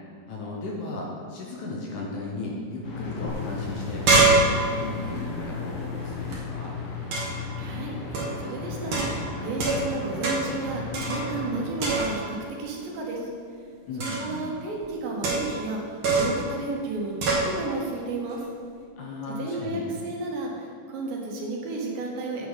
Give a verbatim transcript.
あの、では、静かな時間帯にゆっくりとお話をしたいと思います。何かありますでしょうか？はい、それでしたら、平日の午前中や朝間の議論は比較的静かです。うん。それから天気が悪い日や大型連休の長期間が空いています。ああ、事前予確かに。約制なら混雑しにくい時間帯を選